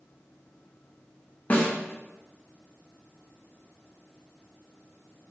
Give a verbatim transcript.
(no speech)